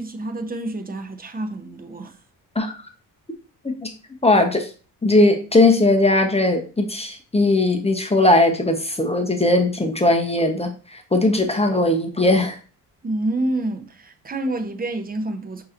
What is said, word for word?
其他的真学家还差很多。哇，这这真学家这一提一一出来这个词，就觉得挺专业的，我就只看过一遍。嗯，看过一遍已经很不错